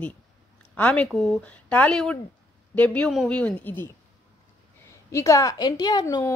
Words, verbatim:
ఆమెకు Tollywood debut movie ఇది. ఇక ఎన్టీఆర్ను